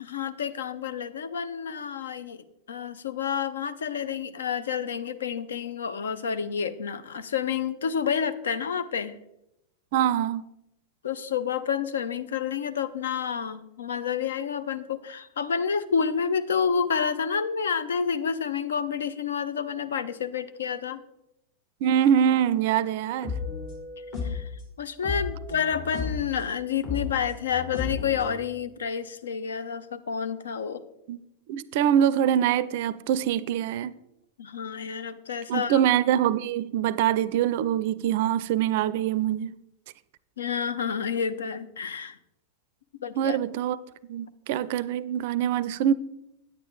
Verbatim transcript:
हाँ तो एक काम कर लेते हैं अपन, अ, ये, अ, सुबह वहां चले देंगे, अ, चल देंगे पेंटिंग, और सॉरी ये अपना स्विमिंग तो सुबह ही लगता है ना वहाँ पे। हाँ। तो सुबह अपन स्विमिंग कर लेंगे तो अपना मजा भी आएगा अपन को। अपन ने स्कूल में भी तो वो करा था ना, तुम्हें याद है एक बार स्विमिंग कंपटीशन हुआ था तो मैंने पार्टिसिपेट किया था। हम्म हम्म, याद है यार। उसमें पर अपन जीत नहीं पाए थे यार, पता नहीं कोई और ही प्राइज ले गया था, उसका कौन था वो। उस टाइम हम लोग थोड़े नए थे, अब तो सीख लिया है। हाँ यार अब तो ऐसा। अब तो मैं ऐसा हॉबी बता देती हूँ लोगों की कि हाँ स्विमिंग आ गई है मुझे। हाँ हाँ ये तो है। बढ़िया। और बताओ, क्या कर रहे हैं? गाने वाने सुन?